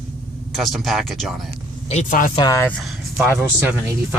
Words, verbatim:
custom package on it. eight five five, five oh seven, eight five